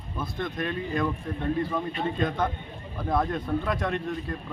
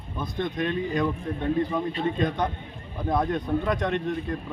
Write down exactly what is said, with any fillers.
હસ્તે થયેલી એ વખતે દંડી સ્વામી તરીકે હતા અને આજે શંકરાચાર્ય તરીકે